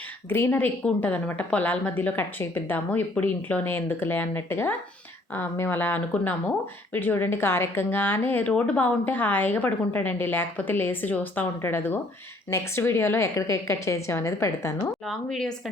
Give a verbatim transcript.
Greenery ఎక్కువ ఉంటుంది అనమాట. పొలాల మధ్యలో కట్ చేపిద్దాము, ఎప్పుడు ఇంట్లోనే ఎందుకులే అన్నట్టుగా మేము అలా అనుకున్నాము. వీడు చూడండి కారు ఎక్కంగానే రోడ్డు బాగుంటే హాయిగా పడుకుంటాడండి, లేకపోతే లేసి చూస్తూ ఉంటాడు. అదిగో నెక్స్ట్ వీడియోలో ఎక్కడికి కట్ చేయించాం అనేది పెడతాను. Long videos